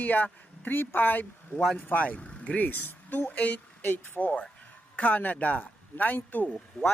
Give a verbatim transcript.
three five one five, Greece two eight eight four, Canada nine two one